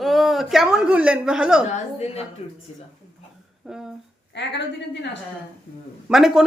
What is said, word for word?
ও কেমন ঘুরলেন? ভালো? দশ দিনের ট্যুর ছিল। এগারো দিনের দিন আসলাম। মানে কোন